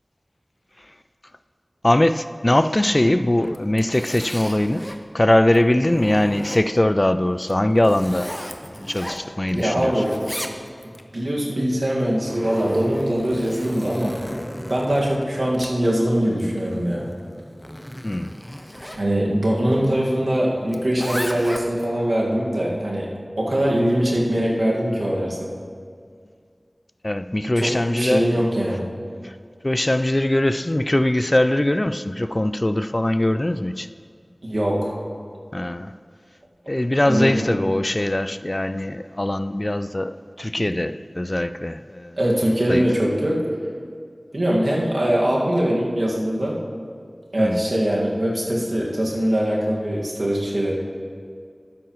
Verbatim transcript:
Ahmet, ne yaptın şeyi bu meslek seçme olayını? Karar verebildin mi? Yani sektör daha doğrusu hangi alanda çalışmayı Ya düşünüyorsun? abi biliyorsun bilgisayar mühendisliği valla dalıyoruz dalıyoruz yazılım da ama ben daha çok şu an için yazılım gibi düşünüyorum ya. Hmm. Hani donanım tarafında mikro işlemciler dersini falan verdim de hani o kadar ilgimi çekmeyerek verdim ki o dersi. Evet, mikro Çok işlemciler, şeyim yok yani. mikro işlemcileri görüyorsunuz, mikro bilgisayarları görüyor musunuz? Mikro controller falan gördünüz mü hiç? Yok. Ha. E, biraz zayıf Hani tabii o şeyler. Yani alan biraz da Türkiye'de özellikle evet, e, Türkiye'de de zayıf. çok yok. Bilmiyorum, hem e, abim de benim yazılımda. Evet, Hmm. şey yani web sitesi tasarımıyla alakalı bir strateji şeyleri.